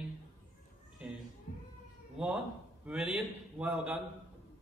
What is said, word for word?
Okay. One, brilliant, well done.